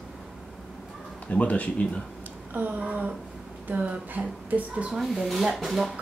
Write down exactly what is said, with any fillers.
And what does she eat now? Uh, the pen, this this one, the lab block